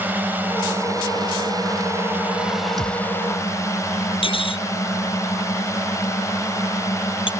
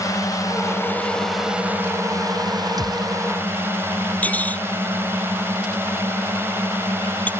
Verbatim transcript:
(no speech)